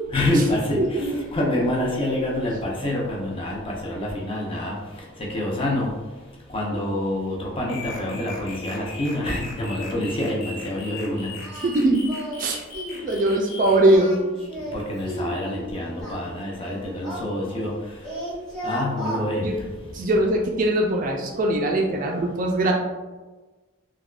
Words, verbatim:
Cuando el man hacía alegándole al parcero, cuando nada, el parcero a la final, nada, se quedó sano. Cuando otro panita fue donde la policía de la esquina, llamó a la policía y el man se abrió de una. Señores pobres. Porque no estaba era leteando para nada, estaba leteando el socio. Ah, muy bueno. Yo no sé qué tienen los borrachos con ir a letear a grupos grandes.